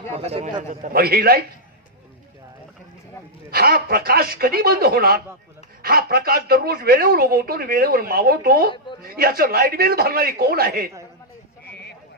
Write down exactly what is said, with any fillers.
मग ही लाईट, हा प्रकाश कधी बंद होणार? हा प्रकाश दररोज वेळेवर उगवतो आणि वेळेवर मावळतो, याचं लाईट बिल भरणारी कोण आहे?